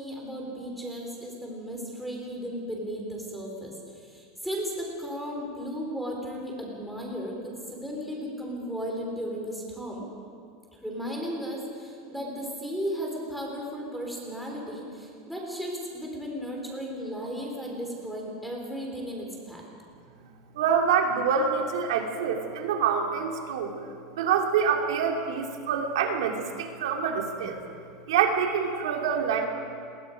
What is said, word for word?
About beaches is the mystery hidden beneath the surface. Since the calm blue water we admire could suddenly become violent during a storm, reminding us that the sea has a powerful personality that shifts between nurturing life and destroying everything in its path. Well, that dual nature exists in the mountains too, because they appear peaceful and majestic from a distance, yet they can trigger land